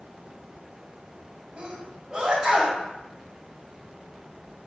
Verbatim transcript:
(no speech)